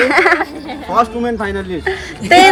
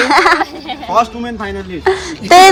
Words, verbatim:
first women finalist